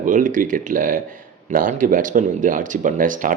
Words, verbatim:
world கிரிக்கெட்டில் நான்கு batsman வந்து ஆட்சி பண்ண ஸ்டார்ட்